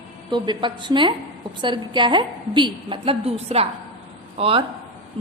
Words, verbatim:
तो विपक्ष में उपसर्ग क्या है? बी, मतलब दूसरा। और